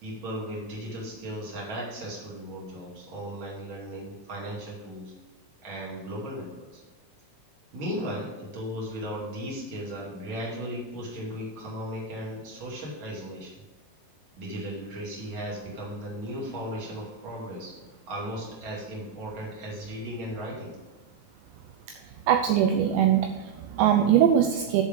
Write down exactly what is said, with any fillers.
People with digital skills have access to remote jobs, online learning, financial tools, and global networks. Meanwhile, those without these skills are gradually pushed into economic and social isolation. Digital literacy has become the new foundation of progress, almost as important as reading and writing. Absolutely. And um, you know what's the scary